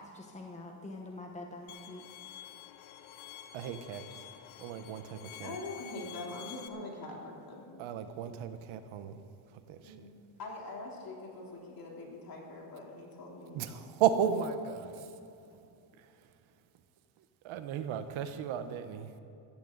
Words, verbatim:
just hanging out at the end of my bed by my feet. I hate cats. I like one type of cat. I don't hate them. I'm just more of a cat person. I like one type of cat only. Fuck that shit. I, I asked Jacob if we could get a baby tiger, but he told me. Oh my god. I know he probably cussed you out, didn't he?